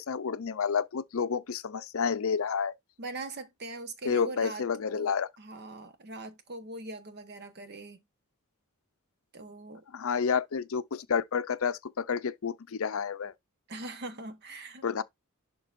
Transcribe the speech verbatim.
ऐसा उड़ने वाला भूत लोगों की समस्याएं ले रहा है, बना सकते हैं उसके फिर लिए, वो वो पैसे रात वगैरह ला को, रहा। हाँ रात को वो यज्ञ वगैरह करे तो। हाँ, या फिर जो कुछ गड़बड़ कर रहा है उसको पकड़ के कूट भी रहा है वह प्रधान।